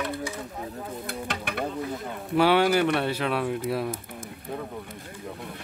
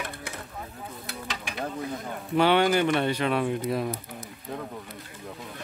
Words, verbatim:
मामा ने बनाई छोड़ा वीडियो में।